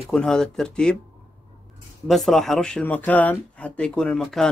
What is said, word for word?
يكون هذا الترتيب. بس راح ارش المكان حتى يكون المكان